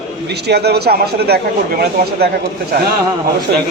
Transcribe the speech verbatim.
বৃষ্টি হালদার বলছে আমার সাথে দেখা করবে, মানে তোমার সাথে দেখা করতে চায়। অবশ্যই